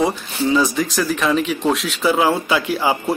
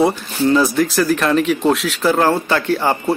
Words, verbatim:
नजदीक से दिखाने की कोशिश कर रहा हूं ताकि आपको